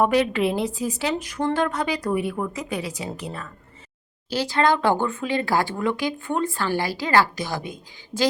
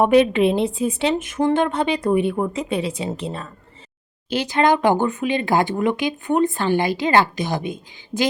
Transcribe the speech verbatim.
টবের drainage system সুন্দরভাবে তৈরি করতে পেরেছেন কিনা। এছাড়াও টগর ফুলের গাছগুলোকে ফুল সানলাইটে রাখতে হবে, যে